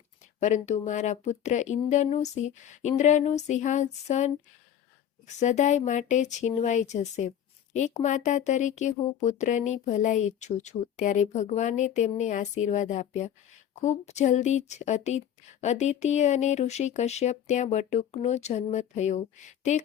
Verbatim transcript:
પરંતુ મારા પુત્ર ઇન્દ્રનું સિંહ ઇન્દ્રનું સિંહાસન સદાય માટે છીનવાઈ જશે. એક માતા તરીકે હું પુત્રની ભલાઈ ઈચ્છું છું. ત્યારે ભગવાને તેમને આશીર્વાદ આપ્યા. ખૂબ જલ્દી જ અતિ અદિતિ અને ઋષિ કશ્યપ ત્યાં બટુકનો જન્મ થયો. તે